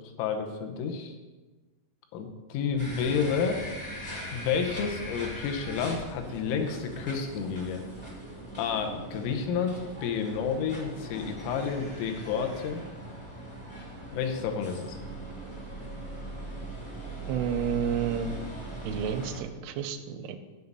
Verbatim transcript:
Frage für dich. Und die wäre, welches europäische Land hat die längste Küstenlinie? A. Griechenland, B. Norwegen, C. Italien, D. Kroatien. Welches davon ist es? Mm, Die längste Küstenlänge.